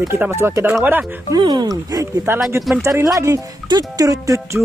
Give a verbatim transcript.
Kita masukkan ke dalam wadah. Hmm, kita lanjut mencari lagi. Cucur cucu.